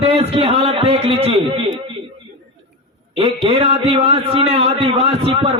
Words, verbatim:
देश की हालत देख लीजिए। एक गैर आदिवासी ने आदिवासी पर